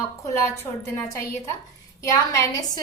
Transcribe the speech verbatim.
खुला छोड़ देना चाहिए था। यहाँ मैंने